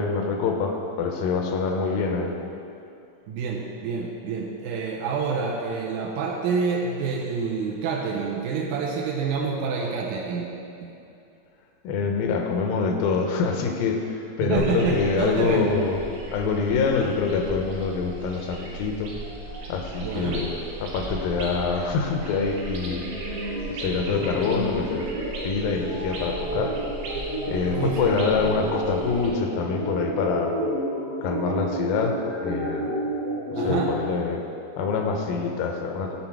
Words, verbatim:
La Recopa, parece que va a sonar muy bien, ¿eh? Bien, bien, bien. Eh, ahora, eh, la parte del catering, ¿qué les parece que tengamos para el catering? Eh, mira, comemos de todo, así que, pero creo que Bueno, algo, algo liviano, yo creo que a todo el mundo le gustan los sanguchitos, así bueno, que aparte te da, te da ahí ese hidrato de carbono que te pila y energía para tocar. Eh, después pueden haber algunas cosas dulces también por ahí para calmar la ansiedad, eh, no sé, ajá. ponerle algunas masitas, algunas